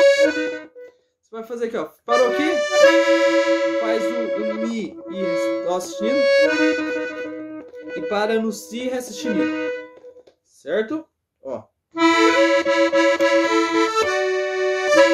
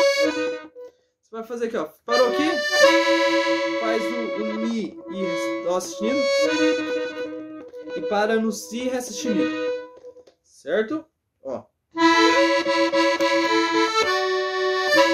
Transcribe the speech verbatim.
Você vai fazer aqui, ó. Parou aqui. Faz o, o Mi e Dó sustenido. E para no Si e Ré sustenido. Certo? Ó.